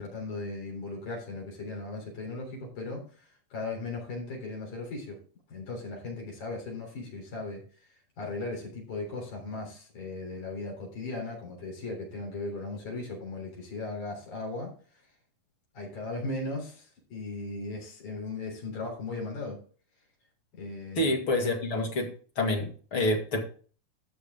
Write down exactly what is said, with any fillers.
tratando de involucrarse en lo que serían los avances tecnológicos, pero cada vez menos gente queriendo hacer oficio. Entonces la gente que sabe hacer un oficio y sabe arreglar ese tipo de cosas más eh, de la vida cotidiana, como te decía, que tengan que ver con algún servicio como electricidad, gas, agua, hay cada vez menos y es, es un trabajo muy demandado. Eh, Sí, puede ser, digamos que también eh, te